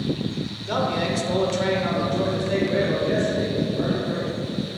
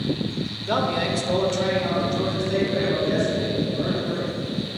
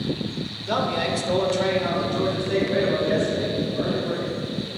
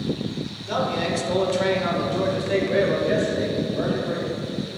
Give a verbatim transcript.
Some yank stole a train on the Georgia State Railroad yesterday.